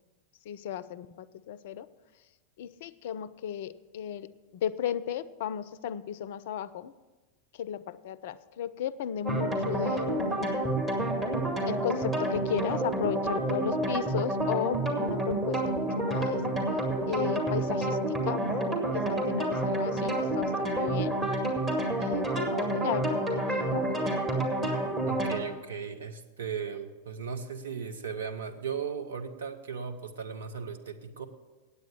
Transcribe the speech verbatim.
sí se va a hacer un patio trasero. Y sí, como que el, de frente vamos a estar un piso más abajo que en la parte de atrás. Creo que depende mucho del concepto que quieras, aprovechar todos los pisos o una propuesta mucho más eh, paisajística. Desde que la instalación está bastante bien. Eh, ok, ok, este, pues no sé si se vea más. Yo ahorita quiero apostarle más a lo estético.